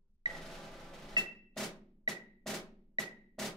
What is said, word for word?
(no speech)